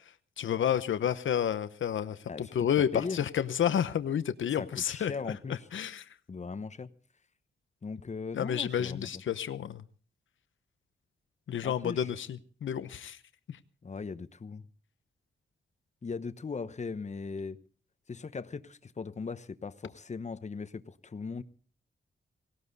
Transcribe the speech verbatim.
Tu vas pas tu vas pas faire, heu, faire, heu, faire Bah, ton surtout que tu peureux et payé. partir comme ça. Bah oui, tu payé en Ça coûte plus. cher en plus, ça coûte vraiment cher. Donc heu, Ah non, mais non, c'est j'imagine des vraiment pas cher. situations, heu, les gens Après, abandonnent je aussi, mais bon. ah, il y a de tout. Il y a de tout après, mais c'est sûr qu'après tout ce qui est sport de combat, c'est pas forcément entre guillemets «fait pour tout le monde».